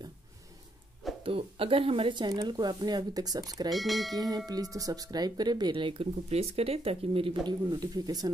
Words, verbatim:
तो अगर हमारे चैनल को आपने अभी तक सब्सक्राइब नहीं किए हैं प्लीज़ तो सब्सक्राइब करें, बेल आइकन को प्रेस करें ताकि मेरी वीडियो को नोटिफिकेशन